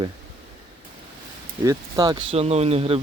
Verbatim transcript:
І так, шановні грибники.